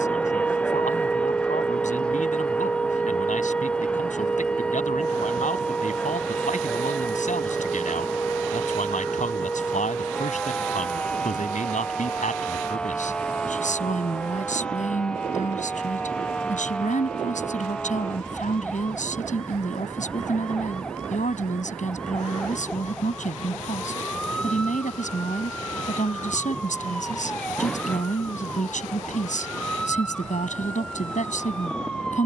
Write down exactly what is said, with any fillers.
For I hold proverbs in me that are written, and when I speak they come so thick together into my mouth that they fall to fighting among themselves to get out. That's why my tongue lets fly the first that come, though they may not be at my purpose. She saw him walk swaying down the street, and she ran across to the hotel and found Hale sitting in the office with another man. The ordinance against blowing a whistle had not yet been passed, but he made up his mind that under the circumstances, jet blowing was a breach of the peace, since the guard had adopted that signal.